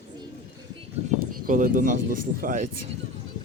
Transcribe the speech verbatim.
коли до нас дослухається.